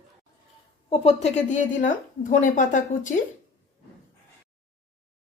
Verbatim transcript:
ওপর থেকে দিয়ে দিলাম ধনে পাতা কুচি।